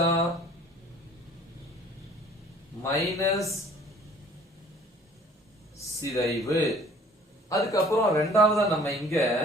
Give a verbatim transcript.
Minus சிதைவு. அதுக்கப்புறம் ரெண்டாவதா நம்ம இங்க